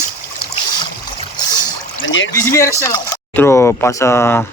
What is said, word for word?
મિત્રો પાછા